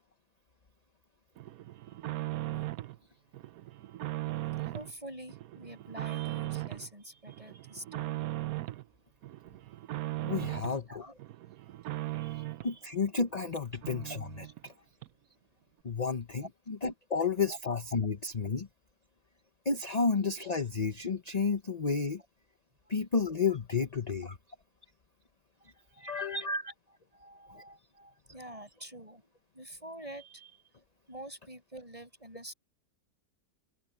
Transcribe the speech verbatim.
Hopefully, we apply those lessons better this time. We have to. The future kind of depends on it. One thing that always fascinates me is how industrialization changed the way people live day to day. Yeah, true. Before it, most people lived in a